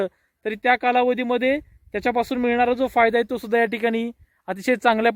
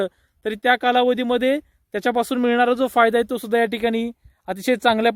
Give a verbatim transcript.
तरी त्या कालावधीमध्ये त्याच्यापासून मिळणारा जो फायदा आहे तो सुद्धा या ठिकाणी अतिशय चांगल्या